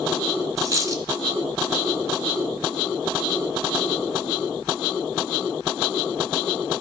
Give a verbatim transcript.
(no speech)